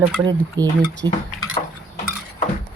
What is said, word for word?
ভালো করে ধুয়ে নিচ্ছি।